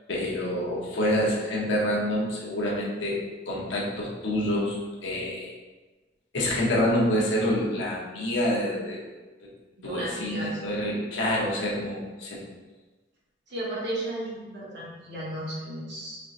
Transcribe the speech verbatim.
pero fuera de esa gente random, seguramente contactos tuyos, eh, esa gente random puede ser la amiga de, de- de tu Una vecina, amiga, de tu sí. abuela, claro, o sea, como, o sea, Sí, aparte ella es súper tranquila, entonces.